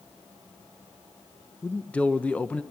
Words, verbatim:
Wouldn't deal with the open